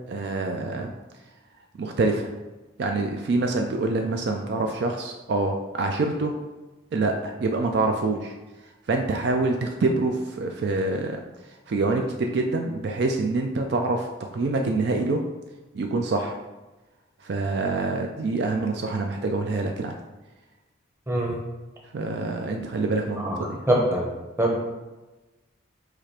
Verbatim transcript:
آه مختلفة. يعني في مثل بيقول لك مثلا تعرف شخص اه عاشرته لا يبقى ما تعرفوش، فانت حاول تختبره في في في جوانب كتير جدا بحيث ان انت تعرف تقييمك النهائي له يكون صح. فدي اهم نصيحة انا محتاج اقولها لك يعني. مم. فانت خلي بالك من النقطة دي. طب طب